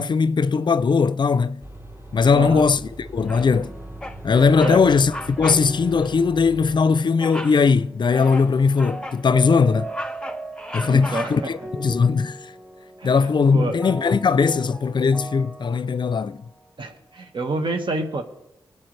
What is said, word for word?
filme perturbador, tal, né? Mas ela não gosta de terror, não adianta. Aí eu lembro até hoje, assim, ela ficou assistindo aquilo, daí no final do filme eu, e aí? Daí ela olhou pra mim e falou, tu tá me zoando, né? Eu falei, por que eu tô te zoando? Daí ela falou, não Pô, tem nem pé nem cabeça essa porcaria desse filme. Ela não entendeu nada. eu vou ver isso aí, pô.